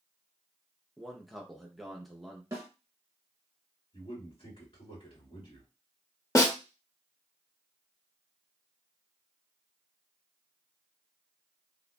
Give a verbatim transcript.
One couple had gone to lunch. You wouldn't think it to look at him, would you?